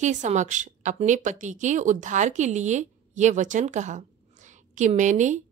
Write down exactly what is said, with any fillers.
के समक्ष अपने पति के उद्धार के लिए यह वचन कहा कि मैंने